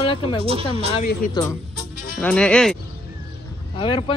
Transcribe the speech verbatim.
Son las que me gustan más, viejito. La ne ey. A ver, pues.